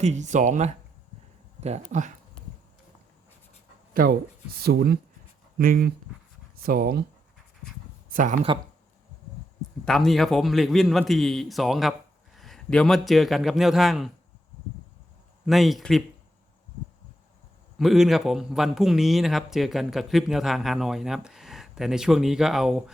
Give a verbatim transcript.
ที่สองนะแต่เก้าศูนย์หนึ่งสองสามครับตามนี้ครับผมเลขวินวันที่สองครับเดี๋ยวมาเจอกันกับแนวทางในคลิปมื้ออื่นครับผมวันพรุ่งนี้นะครับเจอกันกับคลิปแนวทางฮานอยนะครับแต่ในช่วงนี้ก็เอา